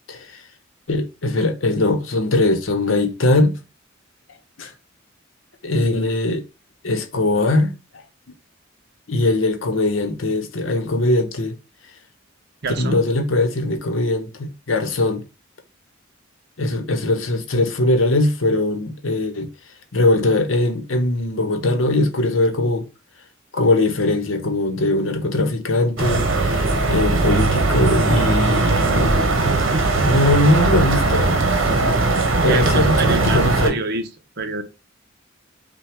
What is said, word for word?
Eh, espera, eh, no, son tres, son Gaitán, eh, Escobar y el del comediante este. Hay un comediante que no se Garzón. le puede decir ni comediante, Garzón. Eso- esos, esos tres funerales fueron eh, revuelta en, en Bogotá, ¿no? Y es curioso ver cómo, cómo la diferencia como de un narcotraficante, eh, un político y, y un humorista. Eh, Cierto, hasta cierto peri- punto lo no, mismo. periodista, periodista.